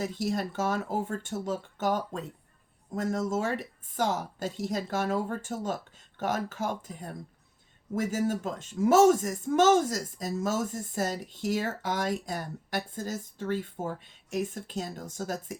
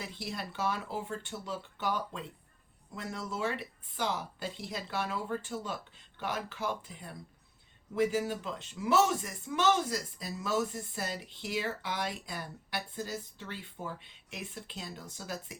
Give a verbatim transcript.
that he had gone over to look, God, wait. When the Lord saw that he had gone over to look, God called to him within the bush, Moses, Moses. And Moses said, here I am. Exodus three four, Ace of Candles. So that's the